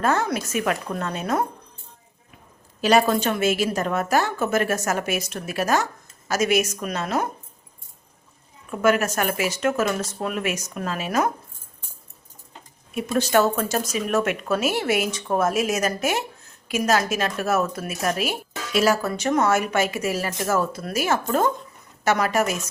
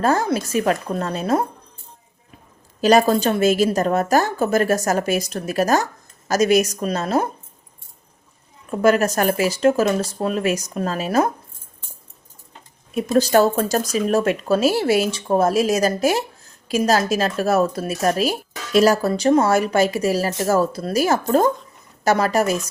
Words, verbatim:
Mixie పట్టుకున్నా నేను. ఇలా కొంచెం వేగిన తర్వాత కొబ్బరి గసాల పేస్ట్ ఉంది కదా, అది వేసుకున్నాను. కొబ్బరి గసాల పేస్ట్ ఒక రెండు స్పూన్లు వేసుకున్నా నేను. ఇప్పుడు స్టవ్ కొంచెం సిమ్లో పెట్టుకొని వేయించుకోవాలి, లేదంటే కింద అంటినట్టుగా అవుతుంది కర్రీ. ఇలా కొంచెం ఆయిల్ పైకి తేలినట్టుగా అవుతుంది. అప్పుడు టమాటా వేసు